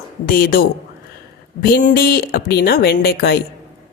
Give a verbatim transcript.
दे दो. भिंडी அப்படினா வெண்டைக்காய்.